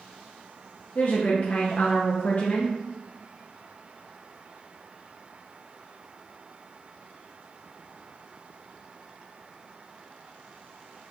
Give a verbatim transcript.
There's a good, kind, honorable clergyman.